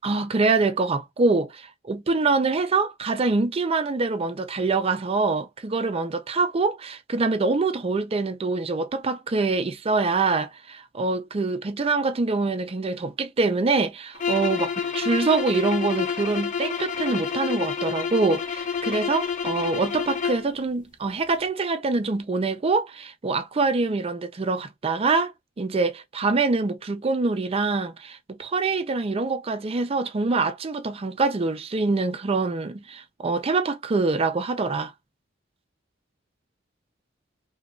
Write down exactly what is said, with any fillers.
아 그래야 될 것 같고 오픈런을 해서 가장 인기 많은 데로 먼저 달려가서 그거를 먼저 타고 그다음에 너무 더울 때는 또 이제 워터파크에 있어야 어 그 베트남 같은 경우에는 굉장히 덥기 때문에 어 막 줄 서고 이런 거는 그런 땡볕에는 못 하는 것 같더라고. 그래서 어 워터파크에서 좀 어 해가 쨍쨍할 때는 좀 보내고 뭐 아쿠아리움 이런 데 들어갔다가 인제 밤에는 뭐 불꽃놀이랑 뭐 퍼레이드랑 이런 것까지 해서 정말 아침부터 밤까지 놀 수 있는 그런 어 테마파크라고 하더라.